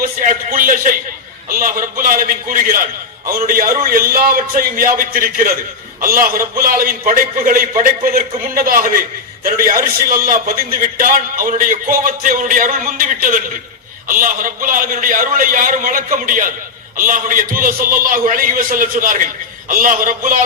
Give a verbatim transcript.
அல்லாஹ் ரப்புல் ஆலமீன் கூறுகிறான், அவனுடைய அருள் எல்லாவற்றையும் வியாபித்திருக்கிறது. அல்லாஹ் ரப்புல் ஆலமீன் படைப்புகளை படைப்பதற்கு முன்னதாகவே தன்னுடைய அரிசில் அல்லாஹ் பதிந்து விட்டான். அவனுடைய கோபத்தை அவனுடைய அருள் முந்தி விட்டது என்று. அல்லாஹ் ரப்புல் ஆலமீனுடைய அருளை யாரும் அளக்க முடியாது. அல்லாஹ்வுடைய தூதர் ஸல்லல்லாஹு அலைஹி வஸல்லம் சொன்னார்கள், அல்லாஹ் ரப்புல்